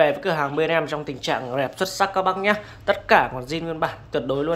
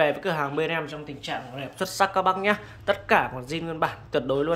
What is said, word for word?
Về với cửa hàng bên em trong tình trạng đẹp xuất sắc các bác nhé. Tất cả còn zin nguyên bản tuyệt đối luôn.